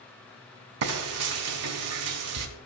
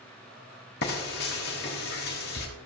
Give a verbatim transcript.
(no speech)